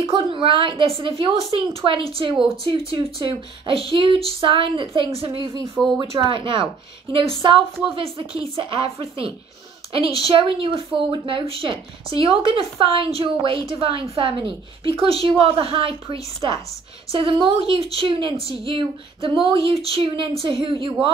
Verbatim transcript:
You couldn't write this, and if you're seeing twenty-two or two two two, a huge sign that things are moving forward right now. You know, self-love is the key to everything, and it's showing you a forward motion. So you're going to find your way, Divine Feminine, because you are the High Priestess. So the more you tune into you, the more you tune into who you are,